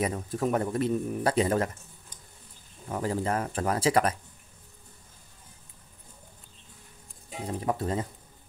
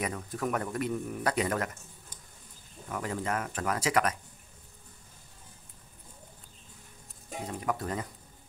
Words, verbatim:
tiền thôi, chứ không bao giờ có cái pin đắt tiền ở đâu ra cả. Đó, bây giờ mình đã chuẩn đoán chết cặp này. Bây giờ mình sẽ bóc thử ra nhé.